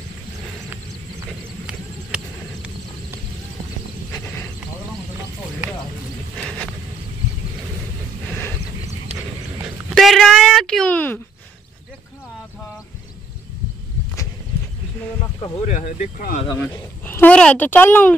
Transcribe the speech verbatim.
तेरा आया क्यों? देखना आया था, इसमें नक्का हो रहा है, देखना आया था मैं। हो रहा है तो चल रहा हूँ।